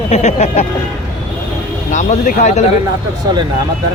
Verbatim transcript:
আমরা যদি খাই তাহলে নাটক চলে না। আমার